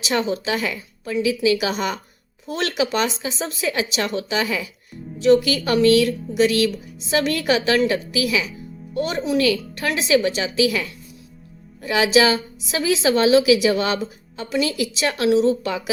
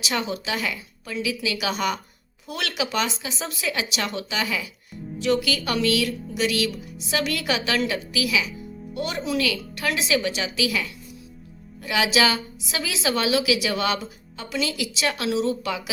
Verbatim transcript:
अच्छा होता है। पंडित ने कहा, फूल कपास का सबसे अच्छा होता है, जो कि अमीर गरीब सभी का तन ढकती है और उन्हें ठंड से बचाती है। राजा सभी सवालों के जवाब अपनी इच्छा अनुरूप पाकर